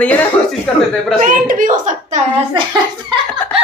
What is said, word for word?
ये ना कोशिश करते थे, पेंट भी हो सकता है ऐसे।